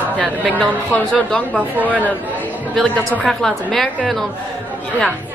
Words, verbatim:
Ja, daar ben ik dan gewoon zo dankbaar voor en dan wil ik dat zo graag laten merken. En dan, ja,